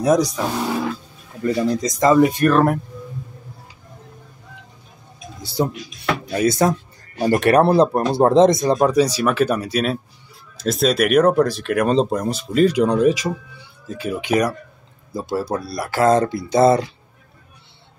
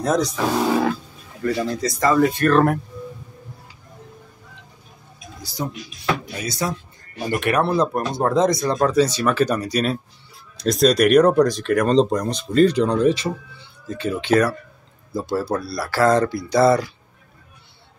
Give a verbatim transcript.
Está completamente estable, firme. Listo, ahí está. Cuando queramos la podemos guardar. Esta es la parte de encima que también tiene este deterioro, pero si queremos lo podemos pulir. Yo no lo he hecho. El que lo quiera lo puede poner, lacar, pintar.